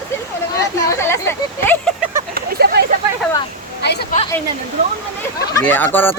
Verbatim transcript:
Cellphone mo na sa last. Isa pa, isa pa, hawa. Ay, isa pa, ay, nanag-drone mo na yun. Yeah, ako